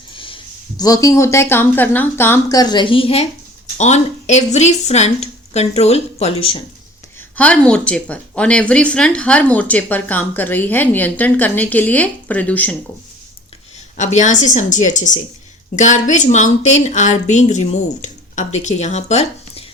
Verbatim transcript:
Working होता है काम करना, काम कर रही है। On every front control pollution, हर मोर्चे पर, ऑन एवरी फ्रंट हर मोर्चे पर काम कर रही है नियंत्रण करने के लिए प्रदूषण को। अब यहां से समझिए अच्छे से, garbage mountain are being removed. अब देखिए यहाँ पर